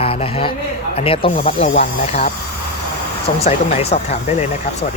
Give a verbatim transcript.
นะฮะอันนี้ต้องระมัดระวังนะครับสงสัยตรงไหนสอบถามได้เลยนะครับสวัสดี